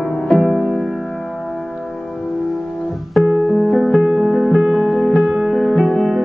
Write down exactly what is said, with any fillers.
(no speech)